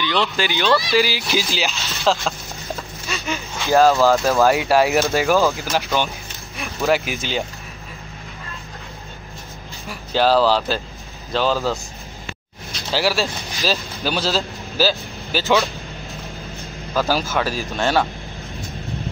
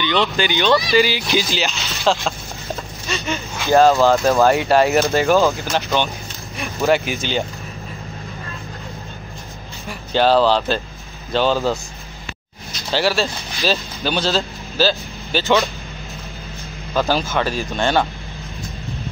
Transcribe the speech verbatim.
ओ तेरी ओ तेरी खींच लिया। क्या बात है भाई, टाइगर देखो कितना स्ट्रॉन्ग, पूरा खींच लिया। क्या बात है, जबरदस्त। टाइगर दे दे दे मुझे, दे दे दे छोड़। पतंग फाड़ दी तूने है ना।